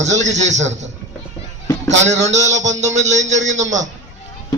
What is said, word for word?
ప్రజలకి చేశారు. కానీ రెండు వేల పంతొమ్మిదిలో ఏం జరిగిందమ్మా?